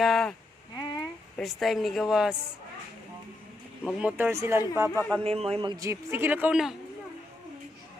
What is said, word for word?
Ha? First time ni gawas. Magmotor sila ni Papa, kami mo ay mag-jeep. Sige, lakaw na.